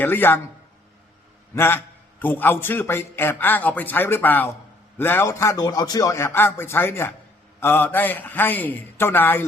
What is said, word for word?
เห็นหรือยังนะถูกเอาชื่อไปแอบอ้างเอาไปใช้หรือเปล่าแล้วถ้าโดนเอาชื่อเอาแอบอ้างไปใช้เนี่ยเอ่อได้ให้เจ้านาย